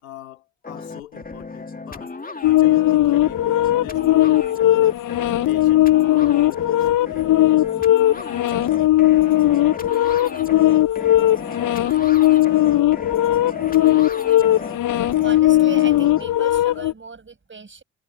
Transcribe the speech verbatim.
uh, are so important. But uh, do you think everyone is ready to learn meditation or just uh, Honestly, I think people struggle more with patience